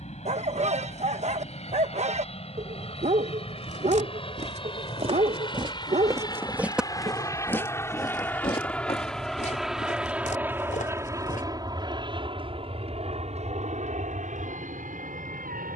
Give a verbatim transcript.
(no speech)